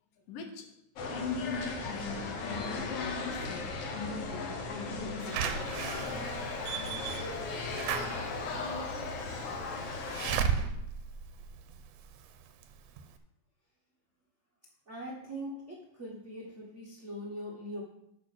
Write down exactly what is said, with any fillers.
Which endangered animal can you proudly say you have rescued? I think it could be, it would be slow neo- leopard.